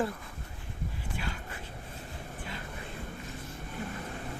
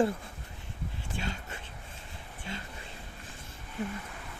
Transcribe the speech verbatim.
Дякую. Дякую.